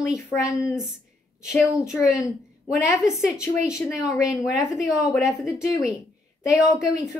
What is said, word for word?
family, friends, children, whatever situation they are in, wherever they are, whatever they're doing, they are going through